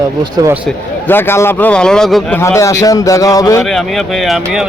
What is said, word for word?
বুঝতে পারছি। যাক, আল্লাহ আপনারা ভালো রাখুন, হাটে আসেন, দেখা হবে।